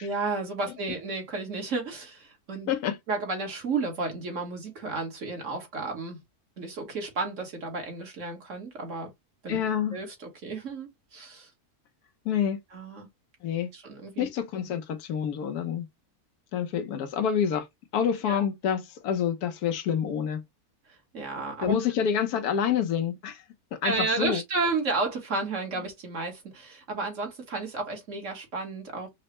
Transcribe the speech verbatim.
Ja, so was, ne, ne, könnte ich nicht. Und ich merke aber in der Schule wollten die immer Musik hören zu ihren Aufgaben. Und ich so: „Okay, spannend, dass ihr dabei Englisch lernen könnt, aber wenn Ja. hilft, okay.“ Ne, Ja, ne, schon irgendwie nicht zur Konzentration so, dann dann fehlt mir das. Aber wie gesagt, Ja. Autofahren, das also, das wäre schlimm ohne. Ja, Da aber muss ich ja die ganze Zeit alleine singen, Ja, einfach ja, das so. stimmt. Ja, Autofahren hören, glaube ich, die meisten. Aber ansonsten fand ich's auch echt mega spannend, auch